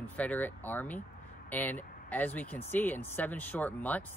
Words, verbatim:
Confederate Army. And as we can see, in seven short months,